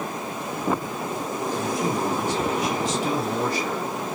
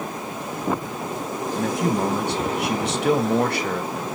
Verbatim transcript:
In a few moments, she was still more sure